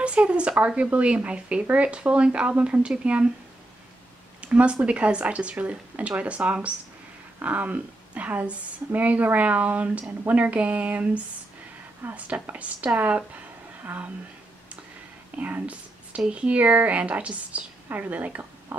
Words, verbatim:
I would say this is arguably my favorite full-length album from two P M, mostly because I just really enjoy the songs. Um, it has Merry Go Round and Winter Games, uh, Step by Step, um, and Stay Here, and I just, I really like